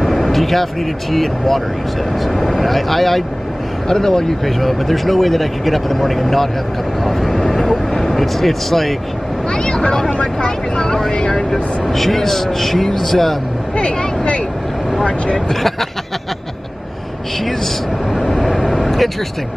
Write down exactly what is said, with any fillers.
Decaffeinated tea and water, he says. I, I, I, I don't know what you crazy about, but there's no way that I could get up in the morning and not have a cup of coffee. Nope. It's, it's like... I don't have my coffee in the morning, I just... She's, uh, she's, um... Hey, hey, watch it. She's interesting.